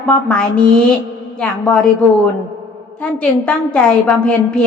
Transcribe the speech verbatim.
มอบหมายนี้อย่างบริบูรณ์ท่านจึงตั้งใจบำเพ็ญเพียร